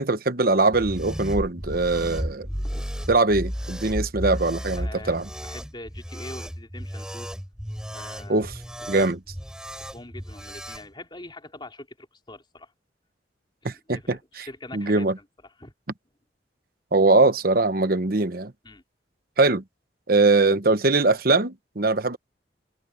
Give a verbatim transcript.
انت بتحب الالعاب الاوبن وورلد آه... تلعب ايه؟ اديني اسم لعبه ولا حاجه من انت بتلعب. آه بحب جي تي اي وريد ريديمشن اتنين. آه اوف جامد. بحبهم جدا هما الاثنين، يعني بحب اي حاجه تبع شركه روك ستار الصراحه. شركه شركة ناجحه جيمر. جدا الصراحه. هو اه الصراحه هم جامدين يعني. مم. حلو. آه... انت قلت لي الافلام ان انا بحب